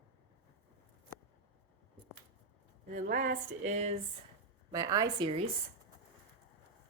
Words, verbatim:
And then last is my I series.